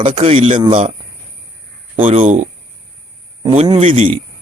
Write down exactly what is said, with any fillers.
നടക്കുകയില്ലെന്ന ഒരു മുൻവിധി